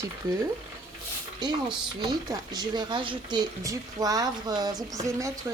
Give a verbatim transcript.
Un petit peu. Et ensuite, je vais rajouter du poivre. Vous pouvez mettre